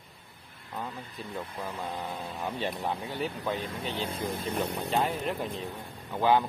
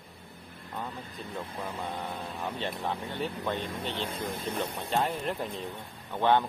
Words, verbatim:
Đó, mấy sim lục mà hôm giờ mình làm mấy cái clip quay mấy cái game sim lục mà cháy rất là nhiều. Hôm qua